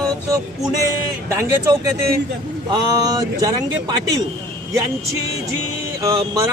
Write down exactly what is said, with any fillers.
पुणे डांगे चौक येथे जरांगे पाटील यांची जी मरा